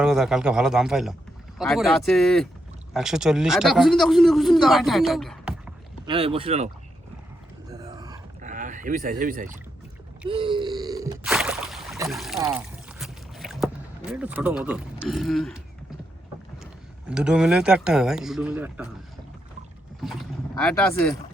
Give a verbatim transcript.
কালকে ভালো দাম পাইলো আছে একশো চল্লিশ টাকা এই বসে নাও হেভি সাইজ হেভি সাইজ এটা ছোট মতো দুটো মিলে তো একটা হবে ভাই দুটো মিলে একটা হবে আরেকটা আছে